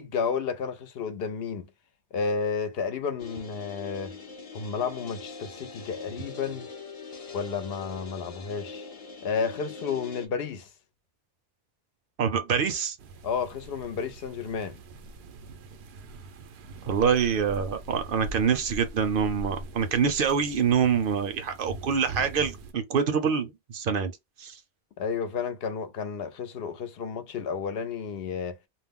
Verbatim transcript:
اقول لك انا خسروا قدام مين؟ آه تقريبا. آه هم لعبوا مانشستر سيتي تقريبا، ولا ما ما لعبوهاش. آه خسروا من الباريس. ب- باريس. اه خسروا من باريس سان جيرمان. والله آه، انا كان نفسي جدا انهم انا كان نفسي قوي انهم آه، يحققوا كل حاجه الكوادربل السنه دي. ايوه فعلا، كان كان خسروا خسروا الماتش الاولاني. آه